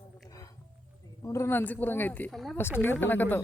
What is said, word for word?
ನೋಡ್ರಿ ನಂಜಿಕ್ ಬರಂಗೈತಿ ಅಷ್ಟು ನೀರು ಕಾಣಕತ್ತಾವ.